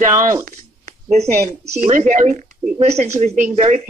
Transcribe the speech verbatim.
don't listen. She's listen. very listen. She was being very